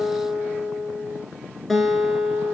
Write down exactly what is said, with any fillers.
(no speech)